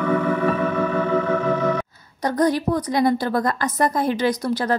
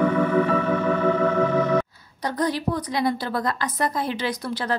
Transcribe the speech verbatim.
तर घरी पोहोचल्यानंतर बघा असा काही ड्रेस तुमच्या